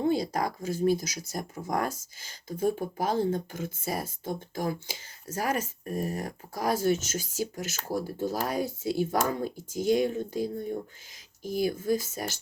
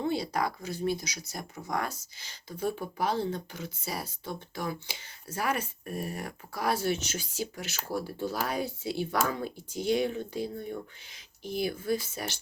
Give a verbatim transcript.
так, ви розумієте, що це про вас, то ви попали на процес. Тобто зараз е, показують, що всі перешкоди долаються і вами, і тією людиною, і ви все ж